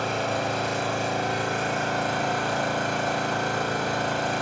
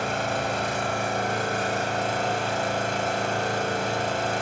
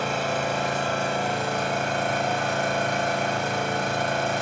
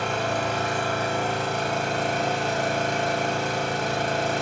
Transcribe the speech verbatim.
(no speech)